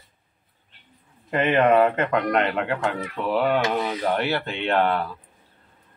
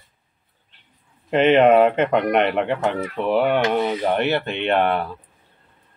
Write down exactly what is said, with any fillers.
cái cái phần này là cái phần của gửi thì